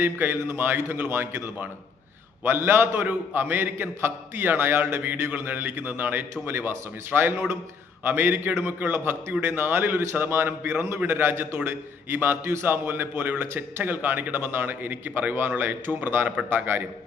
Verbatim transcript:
കയ്യിൽ നിന്നും ആയുധങ്ങൾ വാങ്ങിക്കുന്നതുമാണ്. വല്ലാത്തൊരു അമേരിക്കൻ ഭക്തിയാണ് അയാളുടെ വീഡിയോകൾ നിഴലിക്കുന്നതെന്നാണ് ഏറ്റവും വലിയ വാസ്തവം. ഇസ്രായേലിനോടും അമേരിക്കയോടുമൊക്കെയുള്ള ഭക്തിയുടെ നാലിലൊരു ശതമാനം പിറന്നു വീണ രാജ്യത്തോട് ഈ മാത്യു സാമുവലിനെ പോലെയുള്ള ചെറ്റകൾ കാണിക്കണമെന്നാണ് എനിക്ക് പറയുവാനുള്ള ഏറ്റവും പ്രധാനപ്പെട്ട കാര്യം.